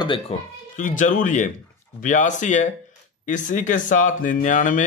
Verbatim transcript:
देखो क्योंकि जरूरी है, बयासी है, इसी के साथ निन्यानवे